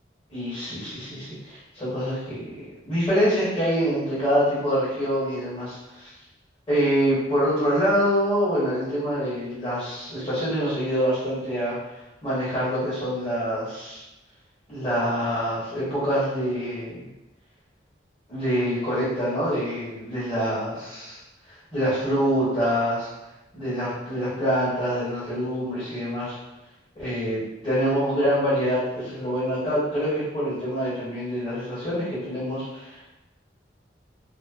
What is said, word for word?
Y sí, sí, sí, sí. Son cosas que... Diferencias que hay entre cada tipo de región y demás. Eh, por otro lado, bueno, el tema de las estaciones nos ayuda bastante a manejar lo que son las, las épocas de, de colecta, ¿no? De, de las, de las frutas, de, la- de las plantas, de las legumbres y demás. Eh, tenemos gran variedad, eso es lo bueno acá. Creo que es por el tema de, también de las estaciones que tenemos